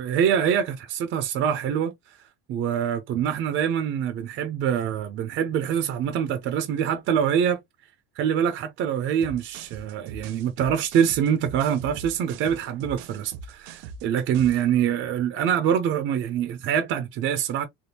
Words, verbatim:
هي هي كانت حصتها الصراحة حلوة. وكنا احنا دايما بنحب بنحب الحصص عامة بتاعت الرسم دي، حتى لو هي، خلي بالك، حتى لو هي مش يعني ما بتعرفش ترسم، انت كواحد ما بتعرفش ترسم، كانت هي بتحببك في الرسم. لكن يعني انا برضو يعني الحياة بتاعت ابتدائي الصراحة